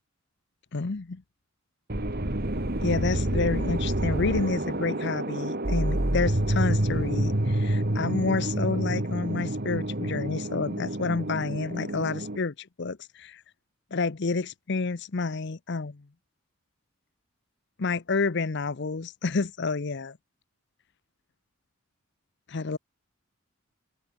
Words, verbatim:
Mhm. Yeah, that's very interesting. Reading is a great hobby, and there's tons to read. I'm more so, like, on my spiritual journey, so that's what I'm buying, like, a lot of spiritual books. But I did experience my, um my urban novels, so yeah. Had a